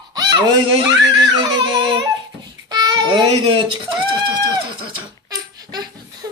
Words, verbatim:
어이구 어이구 어이구 어이구 어이구 어이구